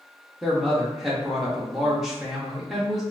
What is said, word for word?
Their mother had brought up a large family and was